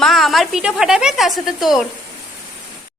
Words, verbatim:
মা আমার পিঠো ফাটাবে তার সাথে তোর।